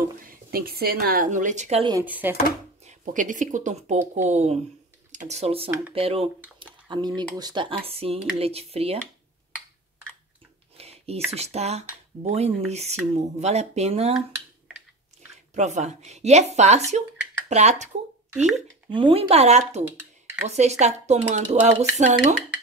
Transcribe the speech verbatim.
tem que ser na, no leite caliente, certo? Porque dificulta um pouco a dissolução. Pero a mim me gusta assim, em leite fria. E isso está bueníssimo. Vale a pena provar. E é fácil, prático e muito barato. Você está tomando algo sano